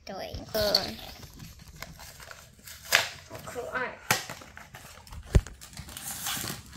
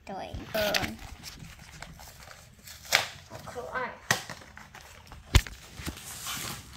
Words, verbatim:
对，嗯，可爱。